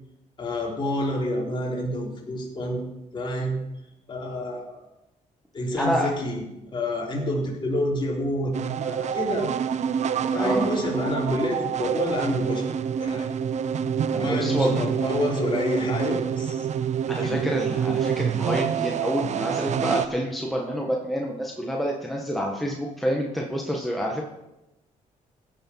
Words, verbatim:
آه بولر يا مان، عندهم فلوس طلق، فاهم؟ آه انسان انا ذكي، آه عندهم تكنولوجيا موت كده. فعنده بشر، انا اقول لك الكنترول عنده بشر يعني، وما بص عندوش والله، باورز ولا اي حاجه بس. على فكره ال- على فكره اللاين دي اول ما نزلت بقى الفيلم سوبرمان وباتمان والناس كلها بدات تنزل على الفيسبوك، فاهم انت البوسترز عارف